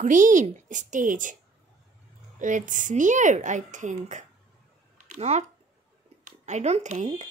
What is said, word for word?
green stage. It's near, I think. Not, I don't think.